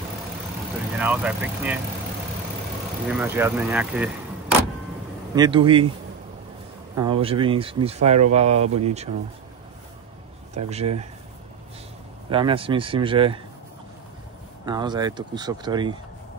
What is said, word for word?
To ide naozaj pekne. Nemá žiadne nejaké neduhy, alebo že by misfiroval alebo niečo. No. Takže ja si myslím, že naozaj je to kúsok, ktorý